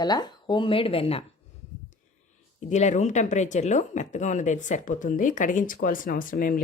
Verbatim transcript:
అలా home made వెన్న. ఇది ఇలా రూమ్ టెంపరేచర్లో మెత్తగా ఉన్నదైతే సరిపోతుంది, కడిగించుకోవాల్సిన అవసరం ఏం లేదు.